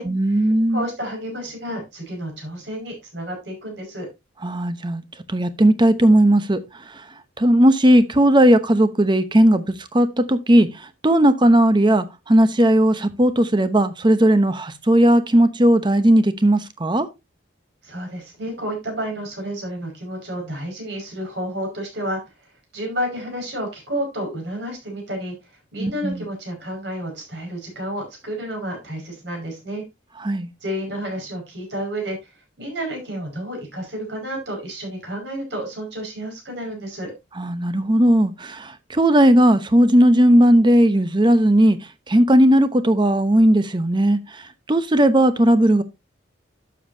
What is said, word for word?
うーこうしん。た励ましが次の挑戦につながっていくんです。ああ、じゃあ、ちょっとやってみたいと思います。たもし兄弟や家族で意見がぶつかった時、どう仲直りや話し合いをサポートすれば、それぞれの発想や気持ちを大事にできますか？そうですね。こういった場合のそれぞれの気持ちを大事にする方法としては、順番に話を聞こうと促してみたり、みんなの気うんうん。持ちや考えを伝える時間を作るのが大切なんですね。はい。全員の話を聞いた上で、みんなの意見をどう活かせるかなと一緒に考えると尊重しやすくなるんです。ああ、なるほど。兄弟が掃除の順番で譲らずに喧嘩になることが多いんですよね。どうすればトラブルが